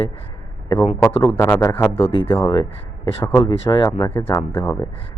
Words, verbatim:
এবং কতটুকু দানাদার খাদ্য দিতে হবে এ সকল বিষয়ে আপনাকে জানতে হবে।